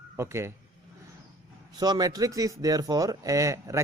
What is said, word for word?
Okay. So a matrix is therefore a